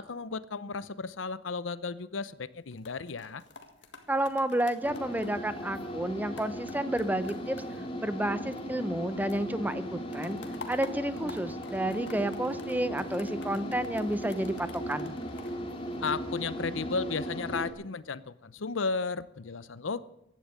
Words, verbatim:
atau membuat kamu merasa bersalah kalau gagal juga sebaiknya dihindari ya. Kalau mau belajar membedakan akun yang konsisten berbagi tips berbasis ilmu dan yang cuma ikut tren, ada ciri khusus dari gaya posting atau isi konten yang bisa jadi patokan. Akun yang kredibel biasanya rajin mencantumkan sumber, penjelasan log,